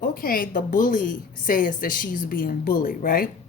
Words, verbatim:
okay, the bully says that she's being bullied, right?